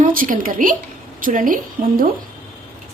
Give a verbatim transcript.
Chicken curry చూడండి. ముందు